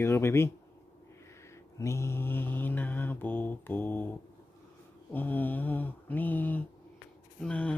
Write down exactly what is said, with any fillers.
Here, baby. Nina Bobo. Oh, Nina.